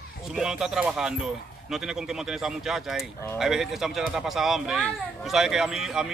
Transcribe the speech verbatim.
Su mujer no está trabajando, no tiene con qué mantener a esa muchacha ahí. Oh. Hay veces esa muchacha está pasando hambre. Oh. Tú sabes que a mí, a mí